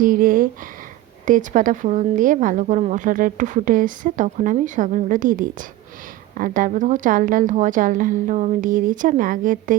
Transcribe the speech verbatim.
জিরে তেজপাতা ফোড়ন দিয়ে ভালো করে মশলাটা একটু ফুটে এসছে, তখন আমি সয়াবিনগুলো দিয়ে দিয়েছি। আর তারপর দেখো চাল ডাল ধোয়া চাল ডালও আমি দিয়ে দিয়েছি। আমি আগের থেকে